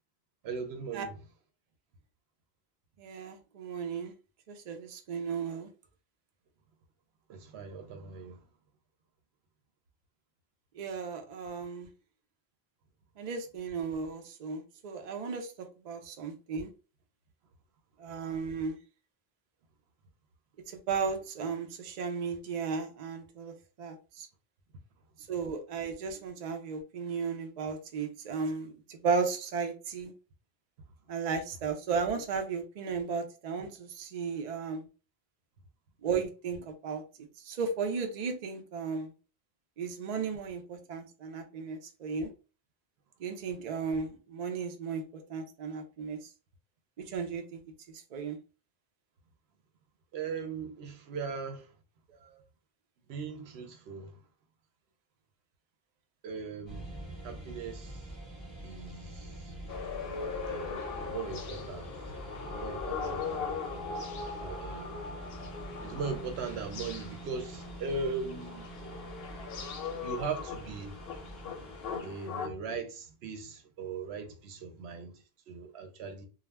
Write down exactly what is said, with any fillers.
Hello, good Hi, morning. yeah, good morning. Trust that this is going on well. It's fine. What about you? Yeah, um, and this is going on well also. So I want us to talk about something. Um, it's about um social media and all of that. So I just want to have your opinion about it. Um, it's about society and lifestyle. So I want to have your opinion about it. I want to see um what you think about it. So for you, do you think um is money more important than happiness for you? Do you think um money is more important than happiness? Which one do you think it is for you? Um, if we are being truthful, um, happiness is um more important. More important than um, it's more important than money because um, you have to be in the right space or right peace of mind to actually